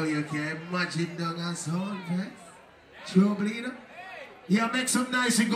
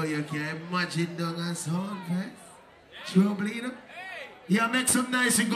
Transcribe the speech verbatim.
You can imagine down a sound, right? Sure, believe them? Yeah, make some nice.